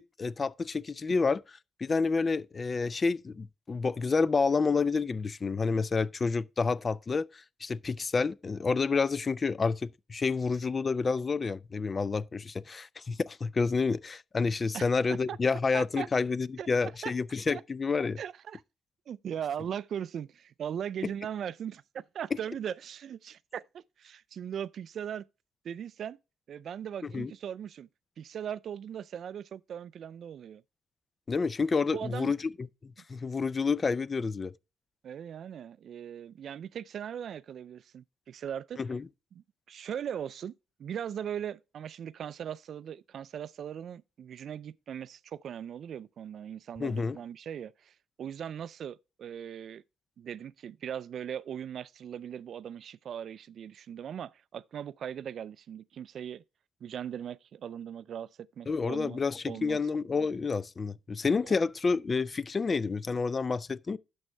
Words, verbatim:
eee, tatlı çekiciliği var. Bir de, hani, böyle, eee, şey, bo güzel bağlam olabilir gibi düşündüm. Hani, mesela çocuk daha tatlı, işte, piksel. Eee, orada biraz da çünkü artık şey vuruculuğu da biraz zor ya. Ne bileyim, Allah korusun, işte, Allah korusun demeyeyim de, hani, işte, senaryoda ya hayatını kaybedecek ya şey yapacak gibi var ya. Ya, Allah korusun. Allah gecinden versin. Tabii de şimdi o piksel art dediysen, eee, ben de Hı bak iyi hı. ki sormuşum. Piksel art olduğunda senaryo çok daha ön planda oluyor. Değil mi? Çünkü orada Bu adam vurucu vuruculuğu kaybediyoruz biraz. Eee, yani, eee, yani, bir tek senaryodan yakalayabilirsin piksel art'ı. Hı hı. Şöyle olsun, biraz da böyle ama şimdi kanser hastalığı kanser hastalarının gücüne gitmemesi çok önemli olur ya bu konuda. Hani, Hı insanlara hı. dokunan bir şey ya. O yüzden nasıl, eee, dedim ki biraz böyle oyunlaştırılabilir bu adamın şifa arayışı diye düşündüm ama aklıma bu kaygı da geldi şimdi. Kimseyi gücendirmek, alındırmak, rahatsız Tabii, etmek orada olma biraz o olmaz. çekingenliğim oydu aslında. Senin tiyatro, eee, fikrin neydi? Bir sen oradan bahsettin.